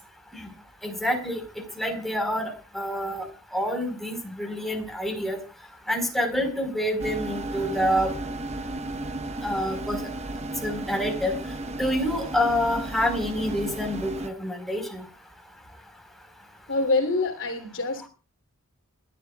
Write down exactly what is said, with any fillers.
Exactly, it's like they are uh, all these brilliant ideas and struggle to weave them into the uh, positive narrative. Do you uh, have any recent book recommendation? Uh, well, I just